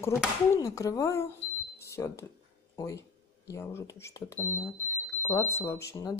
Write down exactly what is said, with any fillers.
крупу, накрываю. Все. Ой, я уже тут что-то наклацала. В общем, надо